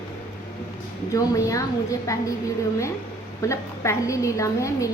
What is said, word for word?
जो मैया मुझे पहली वीडियो में मतलब पहली लीला में मिली।